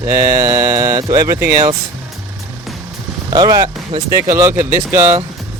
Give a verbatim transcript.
uh, to everything else. Alright, let's take a look at this car.